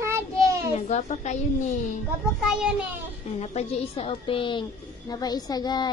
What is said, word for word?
Yan, gwapa kayo ni. Gwapa kayo ni. Yan, napa dyan isa o pink. Napa isa guys.